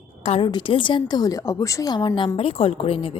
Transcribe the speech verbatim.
কারো ডিটেলস জানতে হলে অবশ্যই আমার নাম্বারে কল করে নেবে।